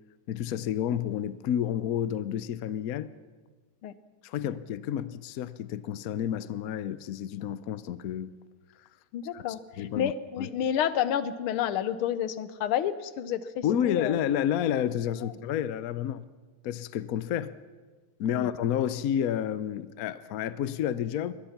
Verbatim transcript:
on est tous assez grands pour, on n'est plus en gros dans le dossier familial. Ouais. Je crois qu'il n'y a, a que ma petite sœur qui était concernée, mais à ce moment-là, elle faisait ses études en France, donc... Euh, D'accord. Mais, mais, mais là, ta mère, du coup, maintenant, elle a l'autorisation de travailler, puisque vous êtes resté... Oui, oui, là, là, là, là elle a l'autorisation de travailler, là, là, maintenant. Là, c'est ce qu'elle compte faire. Mais en attendant aussi, euh, elle, enfin, elle postule à des jobs,